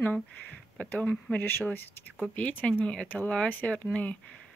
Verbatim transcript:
но потом мы решили все-таки купить они. Это лазерный